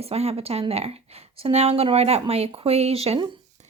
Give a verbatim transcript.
So I have a ten there. So now I'm going to write out my equation.